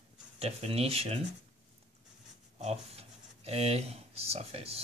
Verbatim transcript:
definition of a surface.